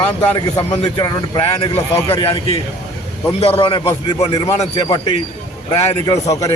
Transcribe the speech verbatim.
ప్రాంతానికి సంబంధించినటువంటి ప్రయాణికుల సౌకర్యానికి తొందరలోనే బస్సు డిపో నిర్మాణం చేపట్టి ప్రయాణికులకు సౌకర్యం